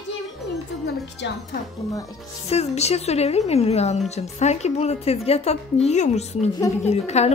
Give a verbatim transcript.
Diyebilir miyim? Tadına bakacağım tatlımı. Siz bir şey söyleyebilir miyim Rüya Hanımcığım? Sanki burada tezgahtan yiyormuşsunuz gibi geliyor.